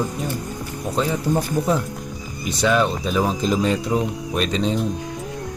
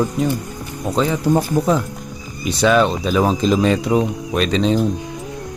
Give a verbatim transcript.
nyo. O kaya tumakbo ka. Isa o dalawang kilometro, pwede na yun.